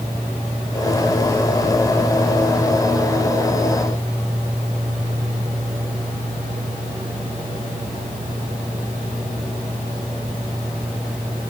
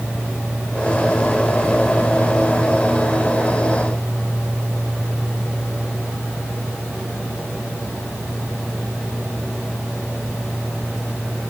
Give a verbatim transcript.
(no speech)